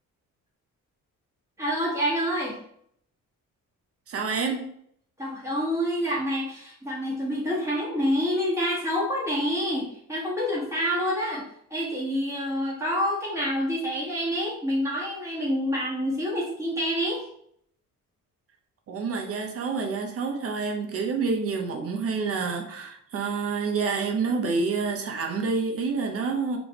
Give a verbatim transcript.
Alo chị Anh ơi. Sao em? Trời ơi, dạo này dạo này chuẩn bị tới tháng nè nên da xấu quá nè. Em không biết làm sao luôn á. Ê chị ờ, có cách nào chia sẻ cho em đi. Mình nói hôm nay mình bàn xíu về skincare đi. Ủa mà da xấu là da xấu sao em, kiểu giống như nhiều mụn hay là ờ, da em nó bị ờ, sạm đi, ý là nó